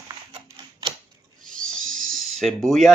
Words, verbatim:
sibuyas